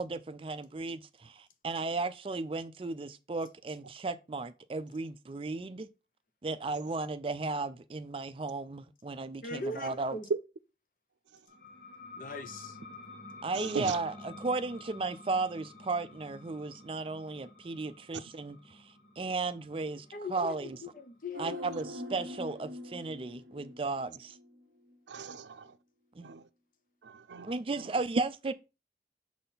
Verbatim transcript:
different kind of breeds. And I actually went through this book and checkmarked every breed that I wanted to have in my home when I became an adult. Nice. I, uh, according to my father's partner, who was not only a pediatrician and raised collies, I have a special affinity with dogs. I mean, just, oh, yesterday,